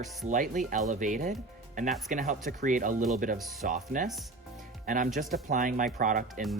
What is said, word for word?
slightly elevated, and that's gonna help to create a little bit of softness. And I'm just applying my product in